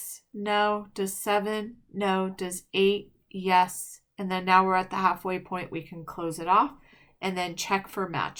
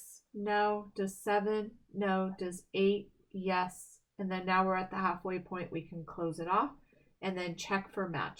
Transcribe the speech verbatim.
six, no. Does seven, no. Does eight, yes. And then now we're at the halfway point. We can close it off and then check for match.